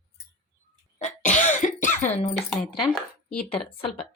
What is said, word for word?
ನೋಡಿ ಸ್ನೇಹಿತರೆ, ಈ ಥರ ಸ್ವಲ್ಪ